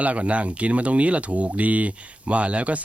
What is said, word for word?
แล้วก็นั่งกินมาตรงนี้ละถูกดีว่าแล้วก็